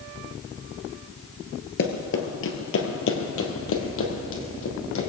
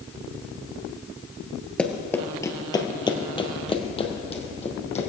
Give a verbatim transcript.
(no speech)